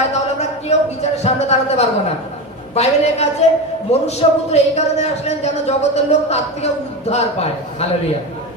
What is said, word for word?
তাহলে আমরা কেউ বিচারের সামনে দাঁড়াতে পারবো না। বাইবেলে লেখা আছে মনুষ্য পুত্র এই কারণে আসলেন যেন জগতের লোক তার থেকে উদ্ধার পায়। হালেলুয়া।